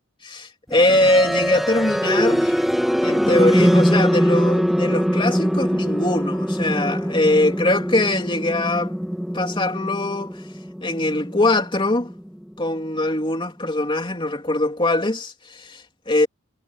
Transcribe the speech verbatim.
Eh, llegué a terminar, en teoría, o sea, de, lo- de los clásicos, ninguno. O sea, eh, creo que llegué a pasarlo en el cuatro con algunos personajes, no recuerdo cuáles.